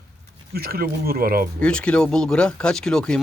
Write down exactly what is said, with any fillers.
üç kilo bulgur var abi. üç kilo bulgura kaç kilo kıyma?